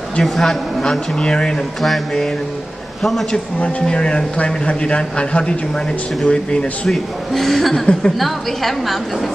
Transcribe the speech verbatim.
You've had mountaineering and climbing, and how much of mountaineering and climbing have you done, and how did you manage to do it being a Swede? No, we have mountains.